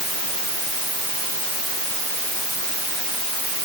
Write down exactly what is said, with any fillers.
(no speech)